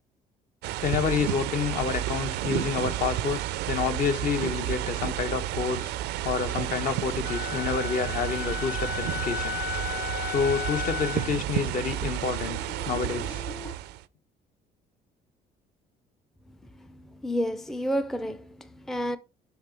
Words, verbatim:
Whenever he is opening our account using our password, then obviously we will get uh, some kind of code or uh, some kind of O T Ps whenever we are having a two-step verification. So two-step verification is very important nowadays. Yes, you are correct. And